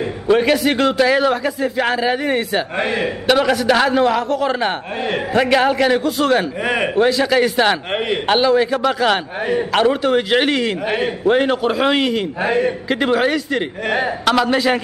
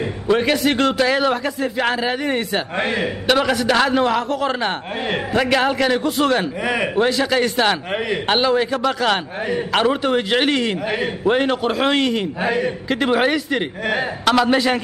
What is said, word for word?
ويكسي قدوتا يدا وحكسي في عن رادينيسا دبقة سدحادنا وحاكو قرنا رجع هالكان يكسوغن ويشقيستان الله ويكبقان عرورته ويجعليهن وين قرحويهن كدب وحيستري أما مشان